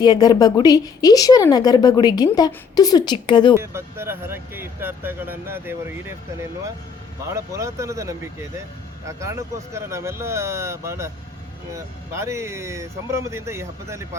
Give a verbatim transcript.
ಗರ್ಭಗುಡಿ ಈಶ್ವರನ ಗರ್ಭಗುಡಿಗಿಂತ ತುಸು ಚಿಕ್ಕದು. ಭಕ್ತರ ಹರಕೆ ಇಷ್ಟಾರ್ಥಗಳನ್ನ ದೇವರು ಈಡೇರಿಸ್ತಾನೆ ಎನ್ನುವ ಬಹಳ ಪುರಾತನದ ನಂಬಿಕೆ ಇದೆ. ಆ ಕಾರಣಕ್ಕೋಸ್ಕರ ನಾವೆಲ್ಲ ಬಹಳ ಭಾರಿ ಸಂಭ್ರಮದಿಂದ ಈ ಹಬ್ಬದಲ್ಲಿ